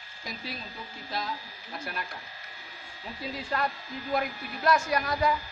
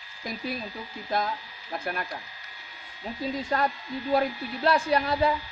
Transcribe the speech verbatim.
penting untuk kita laksanakan. Mungkin di saat di dua ribu tujuh belas yang ada